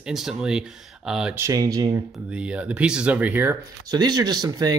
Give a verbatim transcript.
instantly uh, changing the, uh, the pieces over here. So these are just some things